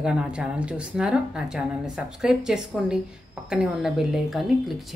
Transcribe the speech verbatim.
నా ఛానల్ చూస్తున్నారో నా ఛానల్ని సబ్స్క్రైబ్ చేసుకోండి, పక్కనే ఉన్న బెల్ ఐకాన్ని క్లిక్ చేయండి.